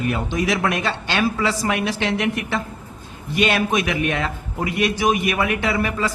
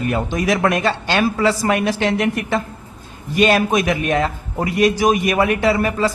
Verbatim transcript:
ले आओ तो इधर बनेगा m plus minus tangent theta, ये m को इधर ले आया और ये जो ये वाली टर्म है प्लस